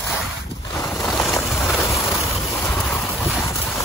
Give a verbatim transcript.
(no speech)